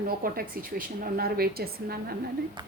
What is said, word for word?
No contact సిచ్యువేషన్లో ఉన్నారు, wait చేస్తున్నాను అన్నది.